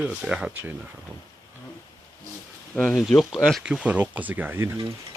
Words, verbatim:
Er hat schöne. Yok, erkek yok, rokası gayin.